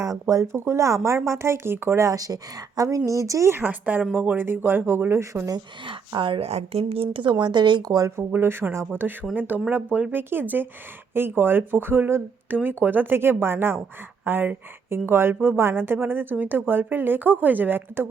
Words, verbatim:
গল্পগুলো আমার মাথায় কী করে আসে, আমি নিজেই হাসতে আরম্ভ করে দিই গল্পগুলো শুনে। আর একদিন কিন্তু তোমাদের এই গল্পগুলো শোনাবো, তো শুনে তোমরা বলবে কি যে এই গল্পগুলো তুমি কোথা থেকে বানাও, আর গল্প বানাতে বানাতে তুমি তো গল্পের লেখক হয়ে যাবে। একটা তো